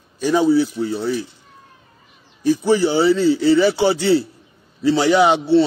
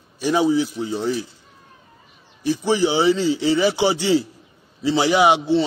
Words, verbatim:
ena we we yo e ikwe yo e ni e recording ni maya agun